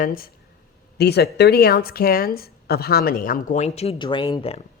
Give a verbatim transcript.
These are thirty ounce cans of hominy. I'm going to drain them.